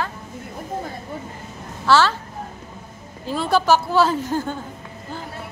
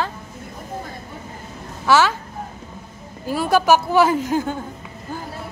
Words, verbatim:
Ha? Ingon ka pakwan.